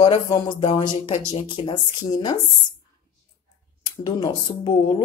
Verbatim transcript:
Agora, vamos dar uma ajeitadinha aqui nas quinas do nosso bolo.